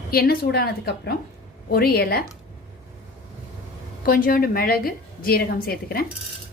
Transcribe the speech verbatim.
எண்ணெய் சூடானதுக்கு அப்புறம் ஒரு இலை, கொஞ்சோண்டு மிளகு, ஜீரகம் சேர்த்துக்கிறேன்.